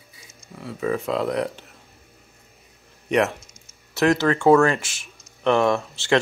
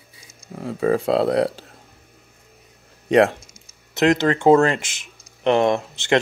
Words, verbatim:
Let me verify that. Yeah, two three quarter inch uh, schedule.